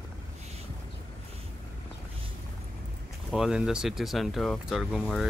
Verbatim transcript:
all in the city center of Targum Harari.